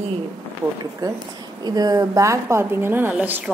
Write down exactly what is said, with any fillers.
போட்டிருக்கு. இது பேக் பார்த்தீங்கன்னா நல்லா ஸ்ட்ராங்